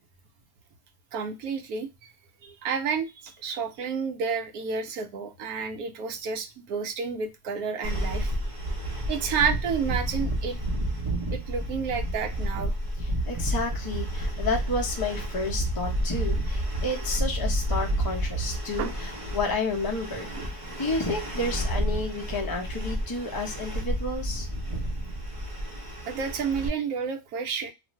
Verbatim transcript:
Completely. I went snorkeling there years ago and it was just bursting with color and life. It's hard to imagine it, it looking like that now. Exactly, that was my first thought too. It's such a stark contrast to what I remember. Do you think there's any we can actually do as individuals? That's a million dollar question.